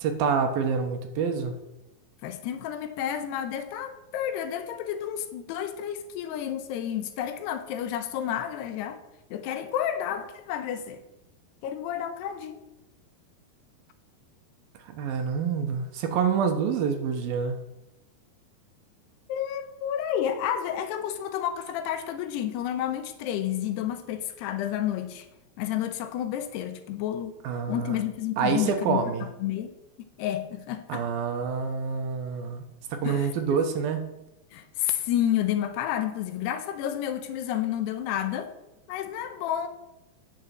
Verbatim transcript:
Você tá perdendo muito peso? Faz tempo que eu não me peso, mas eu devo estar perdendo, deve ter perdido uns dois três quilos aí, não sei. Espero que não, porque eu já sou magra já. Eu quero engordar, não quero emagrecer. Quero engordar um cadinho. Caramba. Você come umas duas vezes por dia, né? Por aí, às vezes, é que eu costumo tomar o café da tarde todo dia, então normalmente três e dou umas petiscadas à noite. Mas à noite só como besteira, tipo bolo. Ontem Ah, mesmo eu fiz um aí pudim você que eu não dá pra come. comer. É. Ah, você tá comendo muito doce, né? Sim, eu dei uma parada, inclusive. Graças a Deus, meu último exame não deu nada. Mas não é bom.